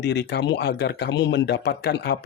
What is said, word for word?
diri kamu agar kamu mendapatkan apa